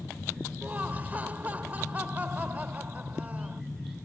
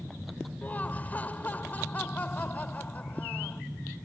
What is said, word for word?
(no speech)